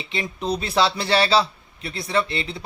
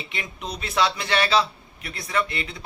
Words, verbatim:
लेकिन टू भी साथ में जाएगा क्योंकि सिर्फ ए टू द